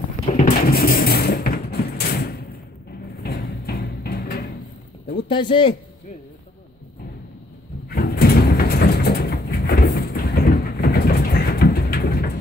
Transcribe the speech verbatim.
¿Te gusta ese? Sí, está bueno.